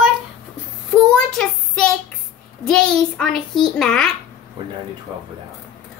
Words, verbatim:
four to six days on a heat mat. Or nine to twelve without.